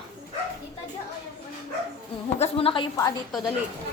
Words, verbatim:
Hugas muna kayo paa dito, dali.